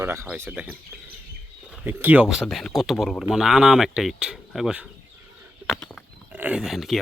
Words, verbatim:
রাখা হয়েছে। দেখেন কী অবস্থা, দেখেন কত বড় বড়, মানে আনাম একটা ইট একবার, এই দেখেন কি